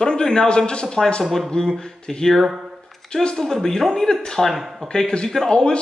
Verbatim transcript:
So what I'm doing now is I'm just applying some wood glue to here, just a little bit. You don't need a ton, okay? Because you can always